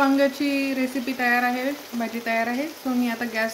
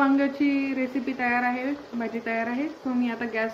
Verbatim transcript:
वांग्याची रेसिपी तयार आहे, भाजी तयार आहे. सो मी आता गॅस